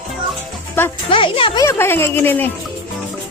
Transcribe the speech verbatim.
Ba, ba, ini apa ya Bah yang kayak gini nih?